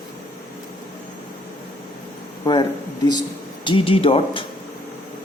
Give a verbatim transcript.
where this D D dot